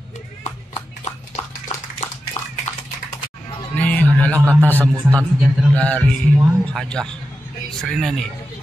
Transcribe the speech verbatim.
Ini adalah kata sambutan dari Hajah Srineni.